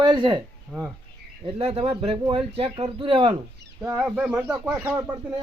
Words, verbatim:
Oil છે હા એટલે તમારે બ્રેકનું ઓઇલ ચેક કરતું રહેવાનું. ભાઈ મને તો કોઈ ખબર પડતી નહીં.